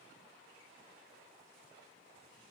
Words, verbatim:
(no speech)